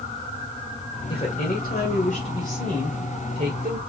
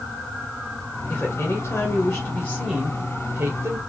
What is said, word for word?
If at any time you wish to be seen, take the